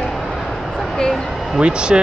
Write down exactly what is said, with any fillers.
It's okay. Which